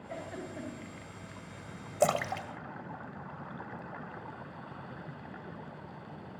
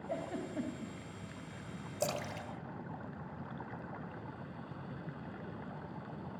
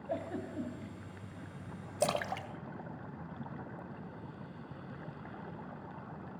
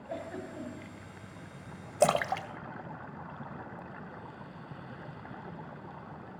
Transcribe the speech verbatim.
(no speech)